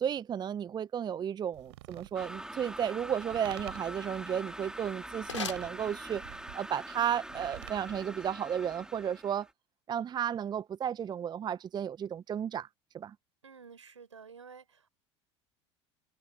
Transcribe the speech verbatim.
所以可能你会更有一种怎么说，所以在如果说未来你有孩子的时候，你觉得你会更自信地能够去，呃，把他，呃，培养成一个比较好的人，或者说让他能够不在这种文化之间有这种挣扎，是吧？嗯，是的，因为